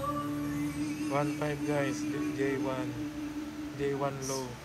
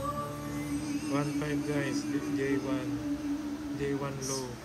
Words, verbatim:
one five guys, J one J one low.